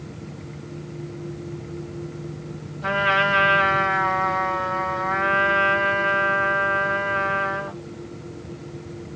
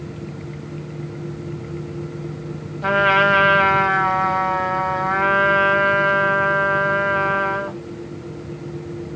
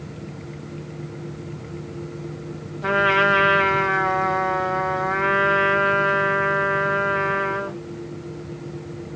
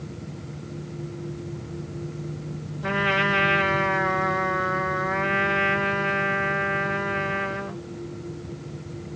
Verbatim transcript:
(no speech)